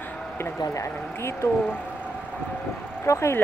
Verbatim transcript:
pinaglalaanan dito. Pero okay lang.